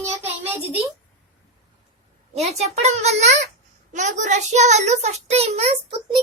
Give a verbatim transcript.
యొక్క ఇమేజ్ ఇది. ఇలా చెప్పడం వల్ల మనకు రష్యా వాళ్ళు ఫస్ట్ టైం స్పుత్నిక్